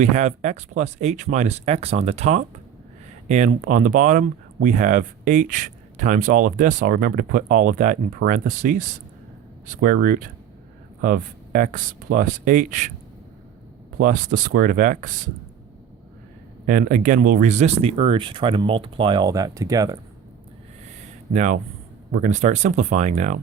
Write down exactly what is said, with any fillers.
We have x plus h minus x on the top, and on the bottom we have h times all of this. I'll remember to put all of that in parentheses. Square root of x plus h plus the square root of x. And again, we'll resist the urge to try to multiply all that together. Now, we're going to start simplifying now.